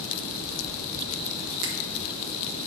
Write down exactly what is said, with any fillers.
(no speech)